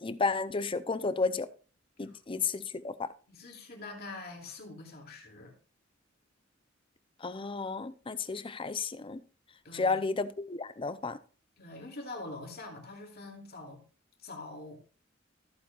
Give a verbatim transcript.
一般就是工作多久？一一次去的话？一次去大概四五个小时。哦，那其实还行，只要对离得不远的话。对，因为就在我楼下嘛，它是分早早